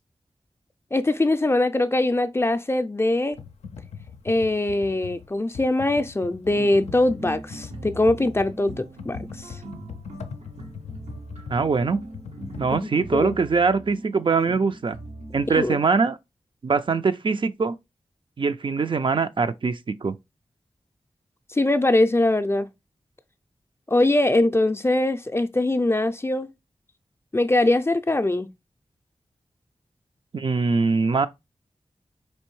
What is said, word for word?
Este fin de semana creo que hay una clase de, eh, ¿cómo se llama eso? De tote bags, de cómo pintar tote bags. Ah, bueno. No, sí, todo lo que sea artístico, pues a mí me gusta. Entre Y semana, bastante físico y el fin de semana artístico. sí me parece, la verdad. Oye, entonces, este gimnasio me quedaría cerca a mí. Mm, ma-